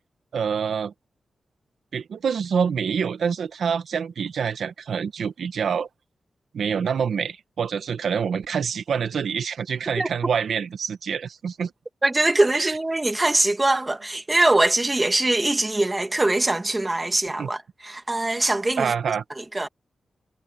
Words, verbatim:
呃，比不是说没有，但是它相比较来讲，可能就比较没有那么美，或者是可能我们看习惯了这里，想去看一看外面的世界了。我觉得可能是因为你看习惯了，因为我其实也是一直以来特别想去马来西亚玩，呃，想给你分啊哈，享一个。